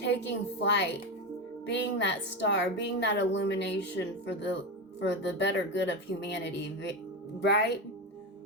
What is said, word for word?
taking flight, being that star, being that illumination for the for the better good of humanity, right?